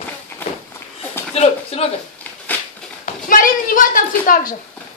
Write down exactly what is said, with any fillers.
Серега, Серега. Смотри на него, там все так же.